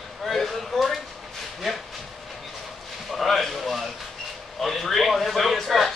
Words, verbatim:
Alright, is it recording? Yep. Alright. On three, two,